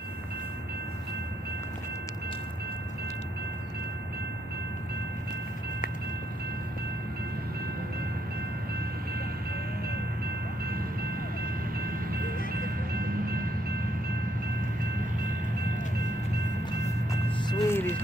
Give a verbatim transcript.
Sweetie.